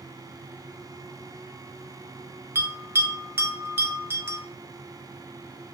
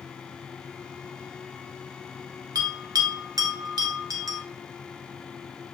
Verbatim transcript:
(no speech)